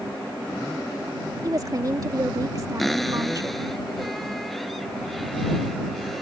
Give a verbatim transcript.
He was clinging to the oblique staff of his manager.